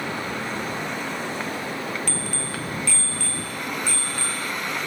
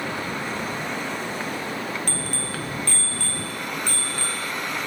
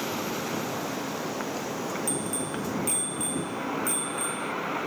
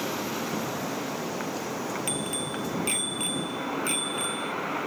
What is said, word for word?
(no speech)